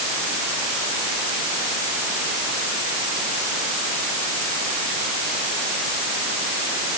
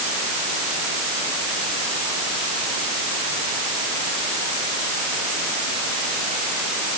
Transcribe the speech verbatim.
(no speech)